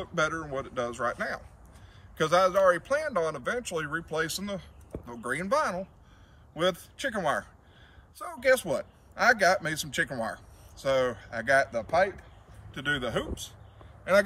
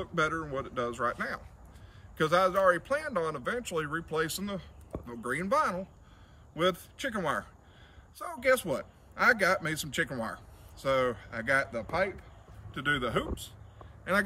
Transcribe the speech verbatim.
look better than what it does right now. Because I was already planned on eventually replacing the, the green vinyl with chicken wire. So guess what? I got me some chicken wire. So I got the pipe to do the hoops,